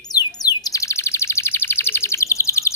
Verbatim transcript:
(no speech)